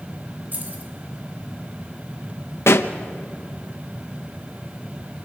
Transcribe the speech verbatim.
(no speech)